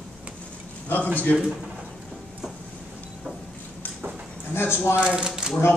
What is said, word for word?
Nothing's given. And that's why we're helping.